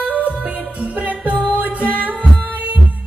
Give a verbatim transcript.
ปิดประตูใจ